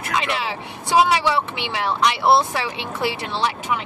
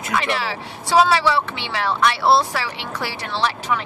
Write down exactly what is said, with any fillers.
I know. So on my welcome email, I also include an electronic